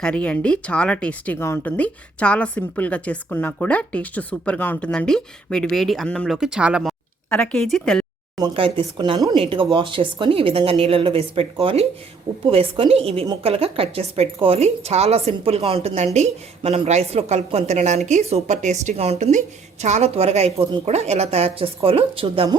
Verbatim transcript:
Curry అండి. చాలా టేస్టీగా ఉంటుంది. చాలా సింపుల్గా చేసుకున్నా కూడా టేస్ట్ సూపర్గా ఉంటుందండి. వేడి వేడి అన్నంలోకి చాలా బాగుంది. అర కేజీ తెల్ల వంకాయ తీసుకున్నాను. నీట్గా వాష్ చేసుకొని ఈ విధంగా నీళ్ళల్లో వేసి పెట్టుకోవాలి. ఉప్పు వేసుకొని ఇవి ముక్కలుగా కట్ చేసి పెట్టుకోవాలి. చాలా సింపుల్గా ఉంటుందండి. మనం రైస్లో కలుపుకొని తినడానికి సూపర్ టేస్టీగా ఉంటుంది. చాలా త్వరగా అయిపోతుంది కూడా. ఎలా తయారు చేసుకోవాలో చూద్దాము.